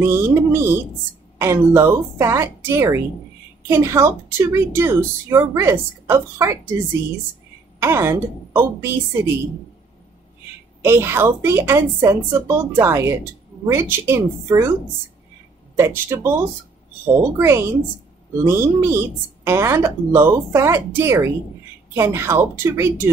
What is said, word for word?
Lean meats and low-fat dairy can help to reduce your risk of heart disease and obesity. A healthy and sensible diet rich in fruits, vegetables, whole grains, lean meats, and low-fat dairy can help to reduce